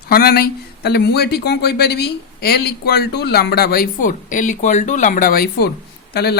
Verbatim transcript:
हाँ ना नहीं ताले मु एठी कोन कहि परिबी L equal to lambda by four L equal to lambda by four ताले